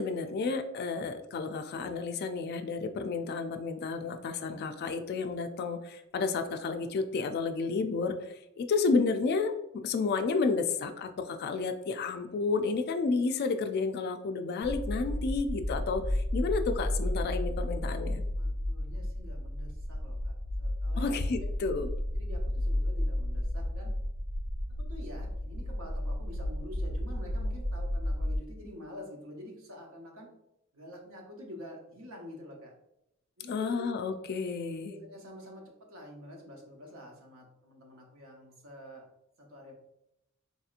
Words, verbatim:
Sebenarnya, eee, kalau Kakak analisa nih ya, dari permintaan-permintaan atasan Kakak itu yang datang pada saat Kakak lagi cuti atau lagi libur, itu sebenarnya semuanya mendesak atau Kakak lihat, "Ya ampun, ini kan bisa dikerjain kalau aku udah balik nanti," gitu, atau gimana tuh, Kak, sementara ini permintaannya? Sebetulnya sih nggak mendesak loh, Kak. Se kalau Oh jadi gitu. jadi di aku tuh sebetulnya tidak mendesak dan aku tuh yakin ini kepala toko aku bisa ngurus ya, cuman mereka mungkin tahu karena aku lagi cuti jadi malas gitu loh. Jadi seakan-akan galaknya aku tuh juga hilang gitu loh, Kak. Jadi bukannya Ah, oke. bukannya sama-sama cepet lah, ibaratnya sebelas dua belas lah sama teman-teman aku yang se satu area